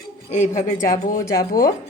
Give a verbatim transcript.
এইভাবে যাব যাব